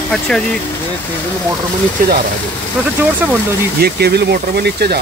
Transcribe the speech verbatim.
अच्छा जी, ये cable motor में नीचे जा रहा है। तो जोर से बोल दो जी। ये केबल मोटर में नीचे जा